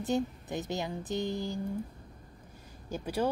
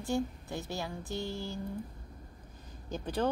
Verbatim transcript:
양진, 저희 집에 양진 예쁘죠?